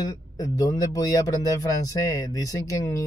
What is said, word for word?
¿Dónde podía aprender francés? Dicen que en